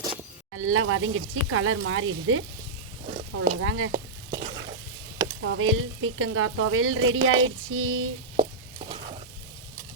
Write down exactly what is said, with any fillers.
நல்லா வதங்கிடுச்சு, கலர் மாறிடுது. அவ்வளோதாங்க, துவையல் பீக்கங்காய் துவையல் ரெடி ஆயிடுச்சு.